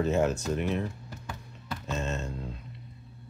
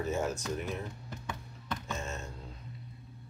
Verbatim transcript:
already had it sitting here, and